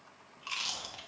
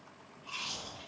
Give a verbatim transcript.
(no speech)